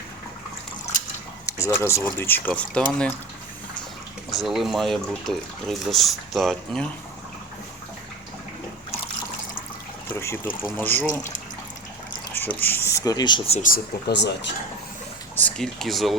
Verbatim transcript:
Зараз водичка втане. Золи має бути предостатньо. Трохи допоможу, щоб скоріше це все показати. Скільки золи